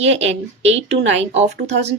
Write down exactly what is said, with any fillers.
A N eight two nine of two thousand